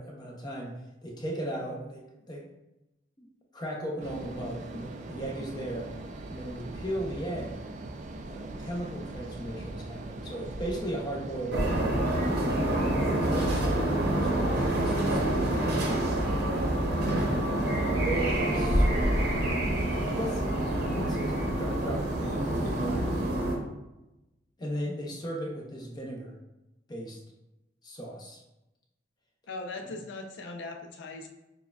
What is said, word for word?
amount of time, they take it out, they, they crack open all the mud, and the egg is there. And then when you peel the egg, uh, chemical transformations happen. So it's basically a hard-boiled egg. And they, they serve it with this vinegar-based sauce. Oh, that does not sound appetizing.